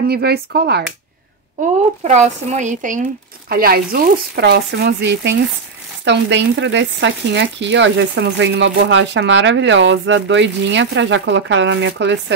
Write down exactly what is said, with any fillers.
nível escolar. O próximo item, aliás, os próximos itens estão dentro desse saquinho aqui, ó. Já estamos vendo uma borracha maravilhosa, doidinha pra já colocar na minha coleção.